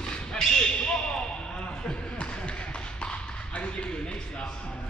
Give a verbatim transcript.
That's it, come on! I can give you an ace last time.